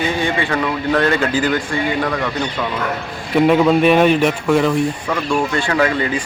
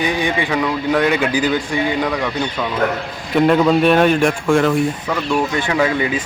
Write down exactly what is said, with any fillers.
ਇਹ ਪੇਸ਼ੈਂਟ ਨੂੰ ਜਿਨ੍ਹਾਂ ਜਿਹੜੇ ਗੱਡੀ ਦੇ ਵਿੱਚ ਸੀ ਇਹਨਾਂ ਦਾ ਕਾਫੀ ਨੁਕਸਾਨ ਹੋਇਆ। ਕਿੰਨੇ ਕੁ ਬੰਦੇ ਇਹਨਾਂ ਦੀ ਡੈਥ ਵਗੈਰਾ ਹੋਈ ਹੈ? ਸਰ ਦੋ ਪੇਸ਼ੈਂਟ ਆ, ਇੱਕ ਲੇਡੀ